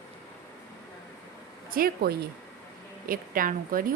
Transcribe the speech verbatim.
જે કોઈએ એકટાણું કર્યું